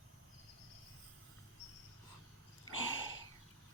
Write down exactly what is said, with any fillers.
(no speech)